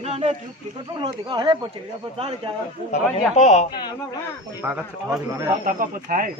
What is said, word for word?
Nah, kita perlu tiga hari percaya apa cari cara. Apa? Pakai apa? Apa? Apa?